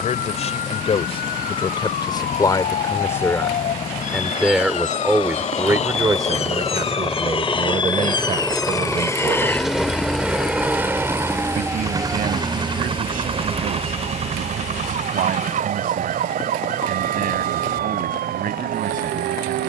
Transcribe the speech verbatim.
herds of sheep and goats, which were kept to supply the commissariat, and there was always great rejoicing when the capture was made, and one of the many traps that were made for it. We deal again with herds of sheep and goats, supply the commissariat, and there was always great rejoicing when the capture